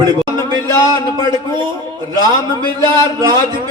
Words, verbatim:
मेला अनपढ़ को राम मिला राज